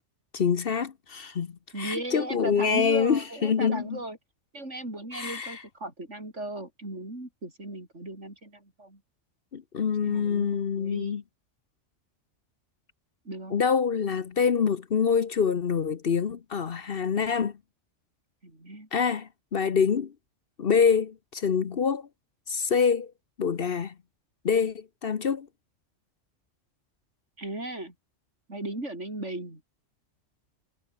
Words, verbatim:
Chính xác. Chúc Yeah, em đã mừng thắng em. rồi, em đã thắng rồi. Nhưng mà em muốn nghe liên quan tới khỏi thứ năm cơ, em muốn thử xem mình có được năm trên năm không. Chào Ừm, được không? đâu là tên một ngôi chùa nổi tiếng ở Hà Nam? A. Bái Đính, B. Trấn Quốc, C. Bồ Đà, D. Tam Trúc. À, Bái Đính ở Ninh Bình.